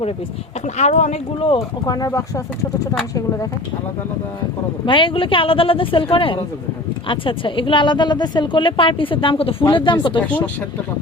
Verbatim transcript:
করে পিস। এখন আরো অনেকগুলো কর্নার বাক্স আছে ছোট ছোট, আমি সেগুলো দেখাই। আলাদা আলাদা করা যাবে ভাই? এগুলো কি আলাদা আলাদা সেল করে? আচ্ছা আচ্ছা, এগুলো আলাদা আলাদা সেল করলে পার পিসের দাম কত? ফুলের দাম কত? ফুল